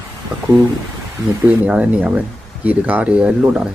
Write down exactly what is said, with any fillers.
အခုညပေးနေရတဲ့နေရာပဲဒီတကားတွေလွတ်လာတယ်